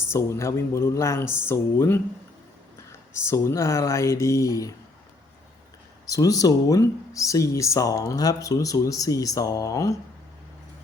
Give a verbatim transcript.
ศูนย์ครับวิ่งบนรูปล่างศูนย์ศูนย์อะไรดีศูนย์ ศูนย์ สี่ สองครับศูนย์ ศูนย์ สี่ สอง